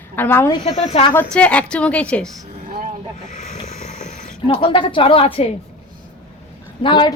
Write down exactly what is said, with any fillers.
আর মামুনির ক্ষেত্রে চা হচ্ছে এক চুমুকেই শেষ। নকল দেখা চড়ও আছে না।